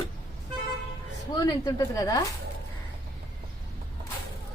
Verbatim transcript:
spoon ఎంత ఉంటుంది కదా,